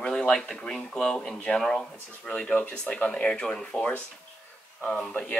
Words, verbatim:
Really like the green glow in general. It's just really dope, just like on the Air Jordan fours. Um, but yeah.